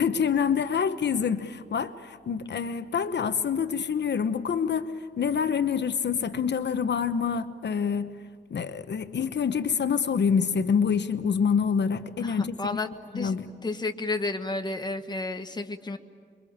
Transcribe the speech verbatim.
Çevremde herkesin var. Eee, Ben de aslında düşünüyorum bu konuda neler önerirsin, sakıncaları var mı? Eee, e, İlk önce bir sana sorayım istedim bu işin uzmanı olarak. En önce seni Valla teş- aldım. teşekkür ederim öyle e, e, şey fikrimi